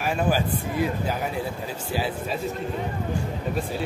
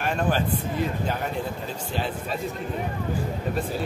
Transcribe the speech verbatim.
انا واحد السيد اللي غني على الدراري في السي عزيز عزيز كي داير؟ لاباس عليك؟